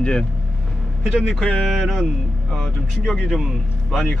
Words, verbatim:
이제 회전 니켈은 어, 좀 충격이 좀 많이